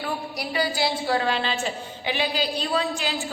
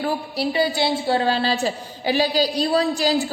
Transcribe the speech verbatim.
group interchange કરવાના છે, એટલે કે ઇવન ચેન્જ